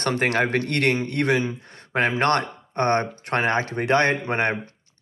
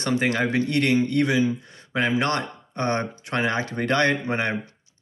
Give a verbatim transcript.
something I've been eating even when I'm not uh, trying to actively diet, when I'm